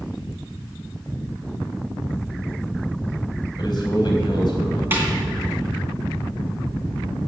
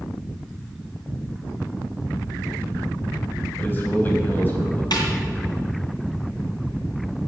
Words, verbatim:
His rolling hills were up.